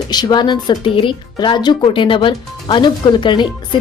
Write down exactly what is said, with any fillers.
Shivanand ಸತ್ತಿಗಿರಿ, Raju ಕೋಟೆನವರ್, Anoop Kulkarni,